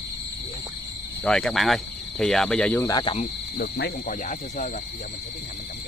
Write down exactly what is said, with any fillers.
Rồi các bạn ơi, thì à, bây giờ Dương đã cầm được mấy con cò giả sơ sơ rồi, giờ mình sẽ tiến hành mình cầm